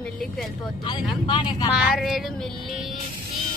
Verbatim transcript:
మిల్లీకి వెళ్ళిపోతున్నాం. మారేడు మిల్లీకి